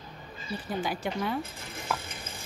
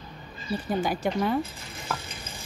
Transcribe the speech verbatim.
Nhầm đại chặt máu